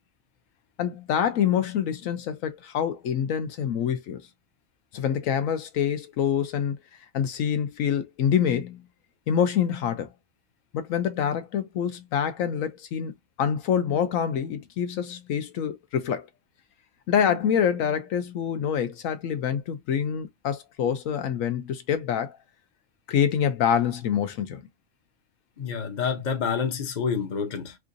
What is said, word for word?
And that emotional distance affect how intense a movie feels. So when the camera stays close and and the scene feel intimate, emotion is harder. But when the director pulls back and lets scene unfold more calmly, it gives us space to reflect. And I admire directors who know exactly when to bring us closer and when to step back, creating a balanced emotional journey. Yeah, that that balance is so important.